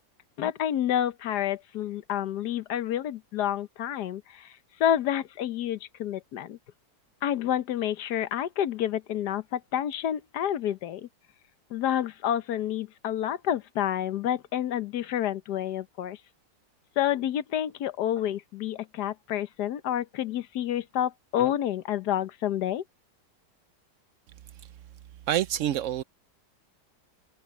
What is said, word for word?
But I know parrots l- um, live a really long time, so that's a huge commitment. I'd want to make sure I could give it enough attention every day. Dogs also needs a lot of time, but in a different way, of course. So, do you think you always be a cat person, or could you see yourself owning a dog someday? I think I